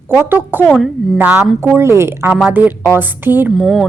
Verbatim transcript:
কতক্ষণ নাম করলে আমাদের অস্থির মন